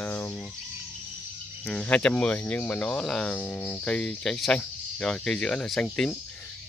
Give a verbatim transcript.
hai trăm mười nhưng mà nó là cây trái xanh, rồi cây giữa là xanh tím.